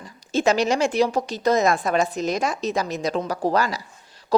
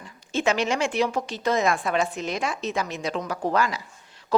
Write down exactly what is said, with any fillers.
Y también le metí un poquito de danza brasilera y también de rumba cubana.